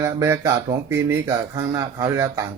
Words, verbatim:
บรรยากาศของปีนี้กับข้างหน้าคราวที่แล้วต่าง